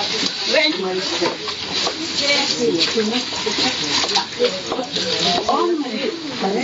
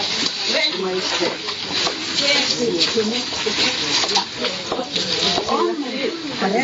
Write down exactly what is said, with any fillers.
Ven.